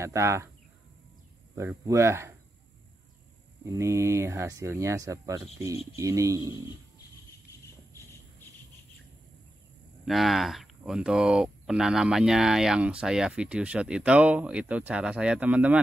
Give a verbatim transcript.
Ternyata berbuah. Ini hasilnya seperti ini. Nah, untuk penanamannya yang saya video shot itu, itu cara saya teman-teman.